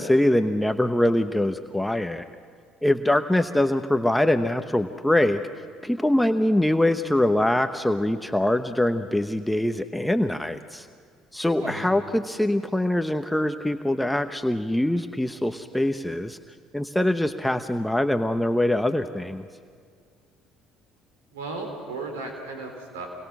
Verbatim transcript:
city that never really goes quiet. If darkness doesn't provide a natural break, people might need new ways to relax or recharge during busy days and nights. So, how could city planners encourage people to actually use peaceful spaces instead of just passing by them on their way to other things? Well, for that kind of stuff,